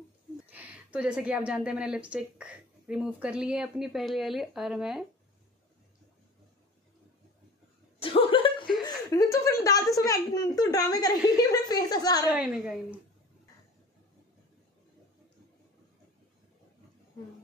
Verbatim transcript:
तो जैसे कि आप जानते हैं मैंने लिपस्टिक रिमूव कर ली है अपनी पहले वाली, और मैं तो फिर दादी सुबह तू ड्रामे करेगी, मैं फेस हंसा रहा है। नहीं कहीं नहीं